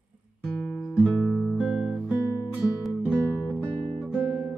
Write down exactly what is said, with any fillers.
(no speech)